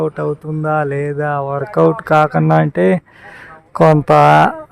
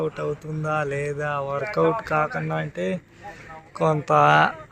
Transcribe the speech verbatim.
work out అవుతుందా లేదా, work out కాకుండా అంటే కొంత